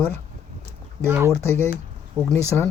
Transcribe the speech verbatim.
બે ઓવર થઈ ગઈ, ઓગણીસ રન।